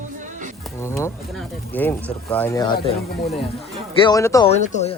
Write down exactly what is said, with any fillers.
Uh-huh. Game, sir, kain niya ate. Okay, okay na to, okay na to. Ayan.